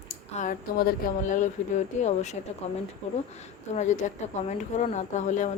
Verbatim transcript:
আর তোমাদের কেমন লাগলো ভিডিওটি অবশ্যই একটা কমেন্ট করো। তোমরা যদি একটা কমেন্ট করো না তাহলে